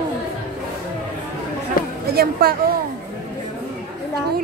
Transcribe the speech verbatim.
Ayan pa, oh.